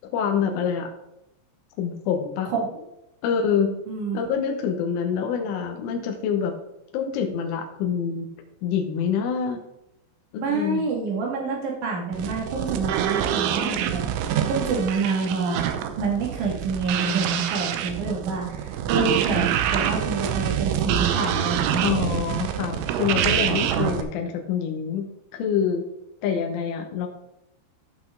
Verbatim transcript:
ความแบบอะไรอะขมๆปะขมเอออืมเราก็นึกถึงตรงนั้นแล้วเวลามันจะฟีลแบบต้มจืดมะระคุณหญิงไหมนะอืไม่มหรือว่ามันน่าจะต่างกันมากต้มจืดมะระกินได้แต่ต้มจืดมะนาวเราอะมันไม่เคยกินไงมันเป็นแปลกมันก็เลยว่ามันแปลกแต่ว่ามันเป็นสิ่งที่ต่างกันอ๋อค่ะคือเราก็จะไม่เคยเหมือนกันค่ะคุณหญิงคือแต่ยังไงอะเรา